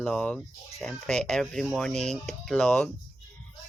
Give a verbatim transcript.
Itlog. Siyempre, every morning, itlog.